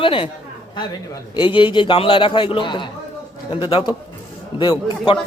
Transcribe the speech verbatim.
এই যে এই যে গামলায় রাখা এগুলো দাও তো দেও